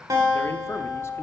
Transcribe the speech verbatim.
Their infirmities